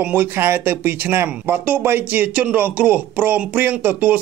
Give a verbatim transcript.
มวยคายเตอร์ปีชนำบ่ตัวใบเจียจนรองครัวโปรมเปรี้ยงตัวตัว